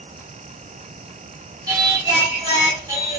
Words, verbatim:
(no speech)